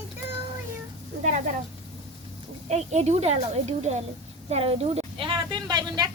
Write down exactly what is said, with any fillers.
দাঁড়াও দাঁড়াও এই এডি উঠে এলো এডি উঠে এলো দাঁড়াও এডি উঠে এখানে তিন ভাই বোন